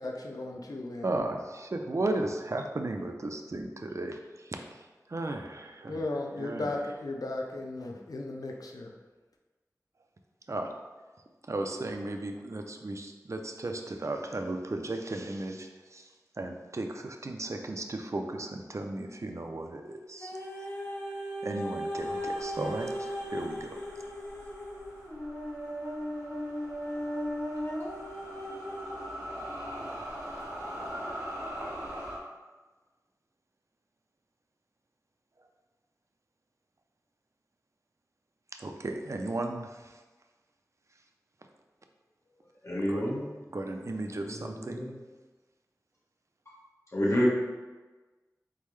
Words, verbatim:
action going too, Liam. Oh shit, what is happening with this thing today? Well, you're back you're back in the in the mix here. Ah, I was saying maybe let's we let's test it out. I will project an image and take fifteen seconds to focus and tell me if you know what it is. Anyone can guess, alright? Here we go. Okay, anyone? Anyone? Got an image of something? Are we good?